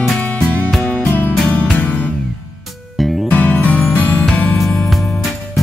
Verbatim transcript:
(no speech)